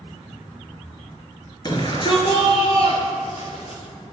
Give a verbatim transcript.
(no speech)